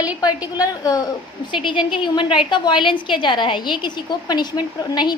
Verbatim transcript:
particular citizen के human right का violence किया जा रहा है, ये किसी को पनिशमेंट नहीं